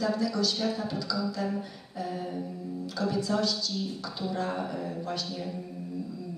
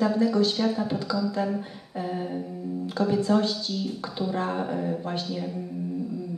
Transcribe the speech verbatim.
dawnego świata pod kątem kobiecości, która właśnie